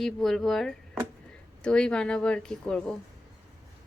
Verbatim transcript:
কি বলবো আর, তো ওই বানাবো আর কি করবো।